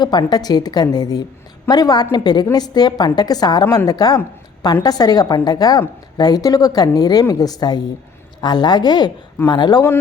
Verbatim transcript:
పంట చేతికి అందేది. మరి వాటిని పెరిగినిస్తే పంటకి సారం అందక పంట సరిగా పండక రైతులకు కన్నీరే మిగులుస్తాయి. అలాగే మనలో ఉన్న